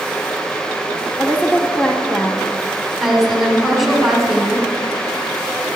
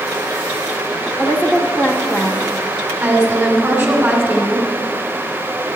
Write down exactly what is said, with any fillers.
Elizabeth Blackman as an impartial bystander.